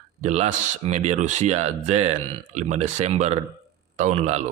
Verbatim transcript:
jelas media Rusia Z E N lima Desember tahun lalu.